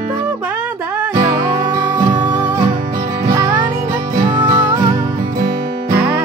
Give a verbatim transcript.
또 받아요.